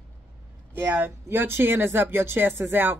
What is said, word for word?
Yeah, your chin is up, your chest is out.